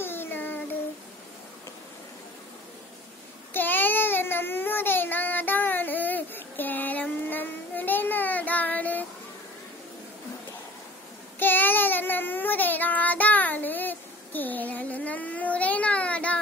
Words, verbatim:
ನಾಡು കേരള നമ്മുടെ നാടാണ് കേരളം നമ്മുടെ നാടാണ് കേരള നമ്മുടെ നാടാണ് കേരള നമ്മുടെ നാടാണ്